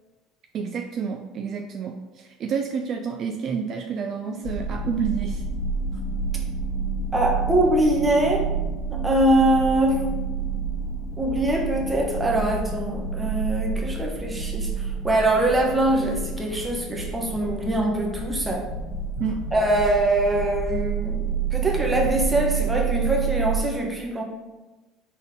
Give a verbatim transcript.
Exactement, exactement. Et toi, est-ce que tu attends est-ce qu'il y a une tâche que tu as tendance, heu, à oublier? À oublier, heu, oublier peut-être alors attends, heu, que je réfléchisse. Ouais, alors le lave-linge, c'est quelque chose que je pense on oublie un peu tous. Mmh. Heu, peut-être le lave-vaisselle, c'est vrai qu'une fois qu'il est lancé, je vais plus y penser.